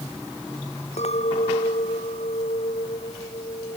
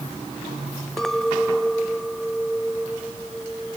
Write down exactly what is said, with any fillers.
(no speech)